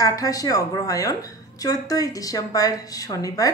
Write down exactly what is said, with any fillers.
আঠাশে অগ্রহায়ণ চোদ্দই ডিসেম্বর শনিবার